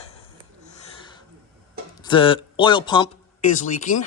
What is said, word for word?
The oil pump is leaking.